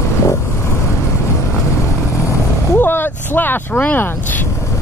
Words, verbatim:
What? Slash Ranch.